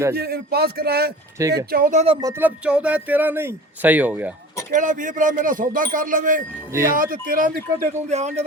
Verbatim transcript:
ये पास करा है ठीक है। चौदह का मतलब चौदह तेरह नहीं सही हो गया। केड़ा वीर भरा मेरा सौदा कर लवे, आज तेरह निकल दे तू ध्यान